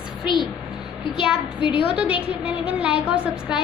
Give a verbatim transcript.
free, क्योंकि आप video तो देख लेते हैं लेकिन लाइक और सब्सक्राइब